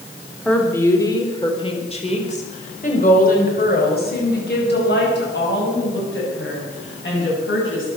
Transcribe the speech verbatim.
Her beauty, her pink cheeks, and golden curls seemed to give delight to all who looked at her, and to purchase